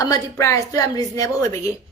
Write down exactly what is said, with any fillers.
ꯑꯃꯗꯤ ꯄ꯭ꯔꯥꯏꯁꯇꯣ ꯌꯥꯝ ꯔꯤꯖꯅꯦꯕꯜ ꯑꯣꯏꯕꯒꯤ